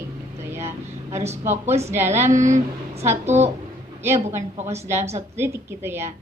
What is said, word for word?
gitu ya. Harus fokus dalam satu, ya bukan fokus dalam satu titik gitu ya,